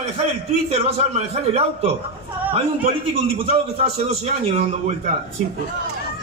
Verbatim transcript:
Manejar el Twitter, vas a ver manejar el auto. Hay un político, un diputado que está hace doce años dando vuelta. Simple.